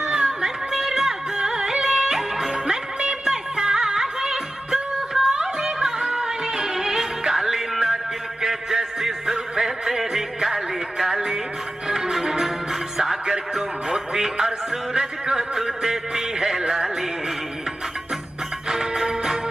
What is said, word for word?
तेरी काली काली सागर को मोती और सूरज को तू देती है लाली।